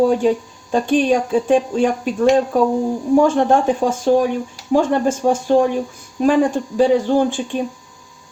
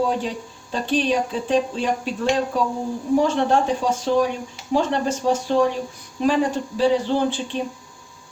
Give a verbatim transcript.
ходять, такі як, як підливка, можна дати фасолю, можна без фасолю. У мене тут березунчики.